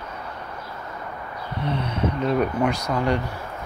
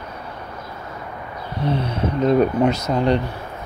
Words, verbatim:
A little bit more solid.